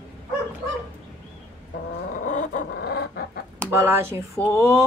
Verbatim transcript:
Embalagem for